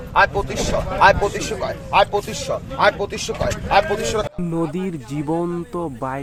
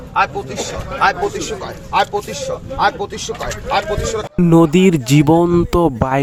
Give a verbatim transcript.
নদীর জীবন্ত